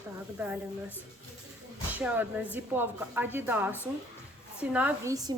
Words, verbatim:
Так, далі у нас ще одна зіповка Адідасу. Ціна вісім